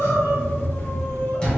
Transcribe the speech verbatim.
(no speech)